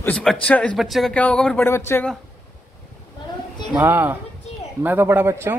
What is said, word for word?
इस अच्छा इस बच्चे का क्या होगा फिर, बड़े बच्चे का? हाँ मैं तो बड़ा बच्चा हूँ।